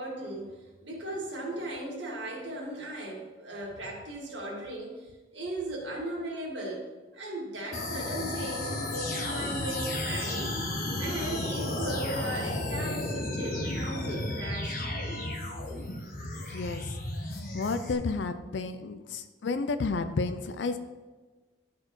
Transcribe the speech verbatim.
important because sometimes the item I uh, practiced ordering is unavailable, and that sudden change makes my brain panic as if uh, the entire system has uh, crashed. Yes, what that happens when that happens, I